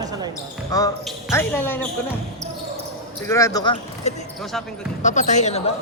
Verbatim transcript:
Sa line-up? Oh. Ay, line-up ko na. Sigurado ka? Kausapin ko din. Papatahian na ba?